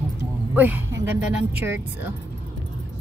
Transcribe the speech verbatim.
Uy, ang ganda ng church oh.